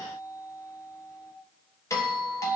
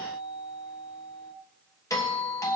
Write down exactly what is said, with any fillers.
(no speech)